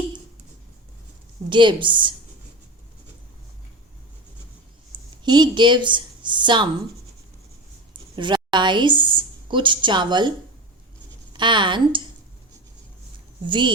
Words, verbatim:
gives. He gives some rice, कुछ चावल, and wheat